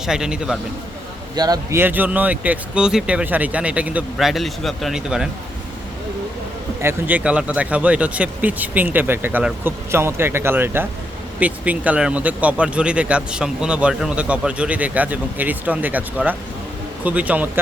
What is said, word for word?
শাড়িটা নিতে পারবেন। যারা বিয়ের জন্য একটু এক্সক্লুসিভ টাইপের শাড়ি চান, এটা কিন্তু ব্রাইডাল হিসেবে আপনারা নিতে পারেন। এখন যে কালারটা দেখাবো এটা হচ্ছে পিচ পিঙ্ক টাইপের একটা কালার, খুব চমৎকার একটা কালার। এটা পিচ পিঙ্ক কালারের মধ্যে কপার জরি দিয়ে কাজ, সম্পূর্ণ বডিটার মধ্যে কপার জরি দিয়ে কাজ এবং এরিস্টোন দিয়ে কাজ করা, খুবই চমৎকার।